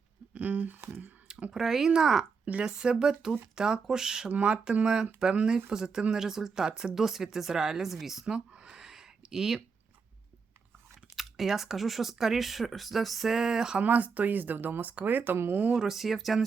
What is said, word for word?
Угу. Україна для себе тут також матиме певний позитивний результат. Це досвід Ізраїля, звісно. І я скажу, що, скоріше за все, Хамас доїздив до Москви, тому Росія втягне